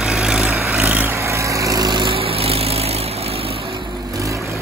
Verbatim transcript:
(no speech)